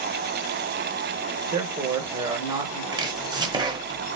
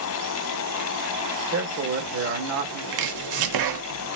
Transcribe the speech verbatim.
Therefore, there are not